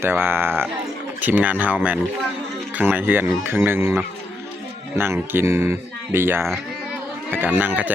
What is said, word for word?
แต่ว่าทีมงานเฮาแมนข้างในเฮือนครึ่งนึงเนาะนั่งกินเบียร์แล้วก็นั่งกระจ